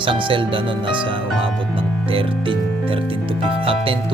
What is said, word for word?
Isang selda nun nasa umabot ng thirteen to